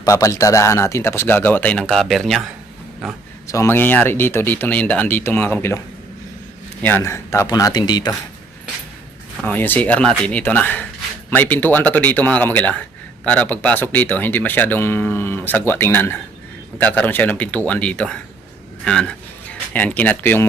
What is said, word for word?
papalitadahan natin, tapos gagawa tayo ng cover nya, no? So ang mangyayari dito, dito na yung daan dito mga kamukilo. Yan, tapon natin dito. Oh, yung C R natin, ito na. May pintuan pa to dito mga kamukila, para pagpasok dito hindi masyadong sagwa tingnan. Magkakaroon siya ng pintuan dito. Yan. Yan, kinat ko yung